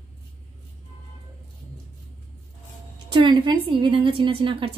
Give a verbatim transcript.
చూడండి ఫ్రెండ్స్, ఈ విధంగా చిన్న చిన్న కట్